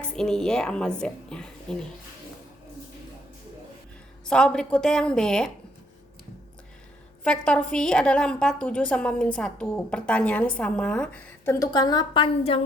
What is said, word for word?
ini Y sama Z nya ini. Soal berikutnya yang B. Vektor V adalah empat, tujuh sama min satu. Pertanyaan sama, tentukanlah panjang